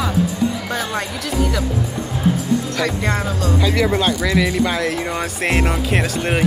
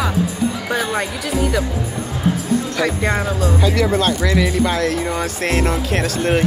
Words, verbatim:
but like you just need to pipe down a little. Have you ever like ran into anybody, you know what I'm saying, on campus little